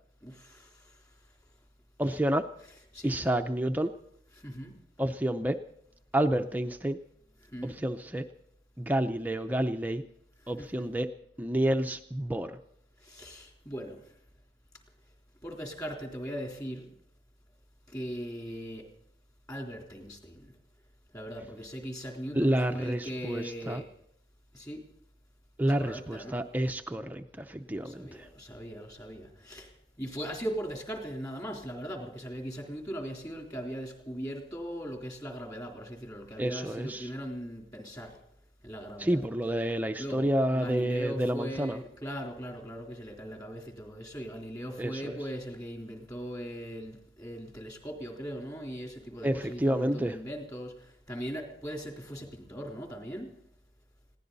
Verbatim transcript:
Opción A, Isaac Newton. Uh-huh. Opción B, Albert Einstein. Uh-huh. Opción C, Galileo Galilei. Opción D, Niels Bohr. Bueno, por descarte te voy a decir que Albert Einstein. La verdad, porque sé que Isaac Newton... La respuesta... Que... Sí. La respuesta es correcta, efectivamente. Lo sabía, lo sabía, lo sabía. Y fue, ha sido por descarte, nada más, la verdad, porque sabía que Isaac Newton había sido el que había descubierto lo que es la gravedad, por así decirlo, el que había Eso sido es. el primero en pensar en la gravedad. Sí, por lo de la historia Luego, de, de la fue, manzana. Claro, claro, claro, que se le cae en la cabeza y todo eso, y Galileo fue es. pues el que inventó el, el telescopio, creo, ¿no? Y ese tipo de Efectivamente. cosas, de inventos. También puede ser que fuese pintor, ¿no? También.